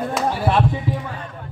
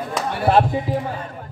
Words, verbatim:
कापची team